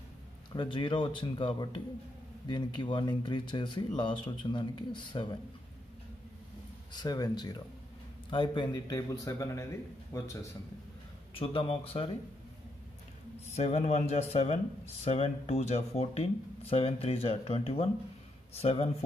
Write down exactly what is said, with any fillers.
ఇక్కడ జీరో వచ్చింది కాబట్టి దీనికి వన్ ఇంక్రీజ్ చేసి లాస్ట్ వచ్చిన దానికి సెవెన్ సెవెన్ జీరో అయిపోయింది. టేబుల్ సెవెన్ అనేది వచ్చేసింది. చూద్దాం ఒకసారి. సెవెన్ వన్ జా సెవెన్, సెవెన్ టూ జా ఫోర్టీన్, సెవెన్ త్రీ జా ట్వంటీ వన్, సెవెన్